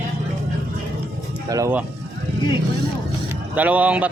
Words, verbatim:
Dalawa. Dalawang bat